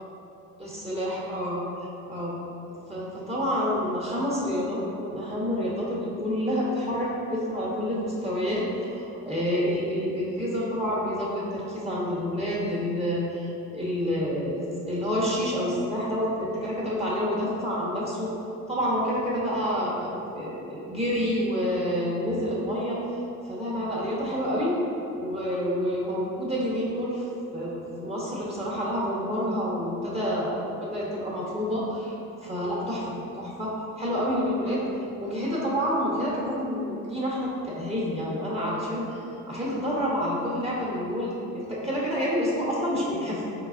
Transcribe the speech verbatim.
السلاح آه، آه. ف فطبعًا خَمَس رياضات من أهم الرياضات اللي كلّها بتحرّك الجسم على كل المستويات، آآ ال ال الlaser طبعًا بيزوّد التركيز عند الولاد، ال ال الس اللي هو الشيش أو السلاح دوّة أنت كده، كده بتعلّمه يدافع عن نَفْسه، طبعًا هو كده، كده بقى ب جري و ونزل المَيّة، فده لا، لأ رياضة حلوة أوي و وموجودة اليومين دول في في مصر بصراحة لها جمهورها وابتدى بدأت تبقى مطلوبة، فلأ تحفة، تحفة، حلوة أوي للولاد، مُجهدة طبعًا ومُجهدة كمان لينا إحنا كأهالي، يعني أنا علشان عشان تتدرّب على كل لعبة من دول أنت كده، كده أيام الأسبوع أصلًا مش بيكفّي.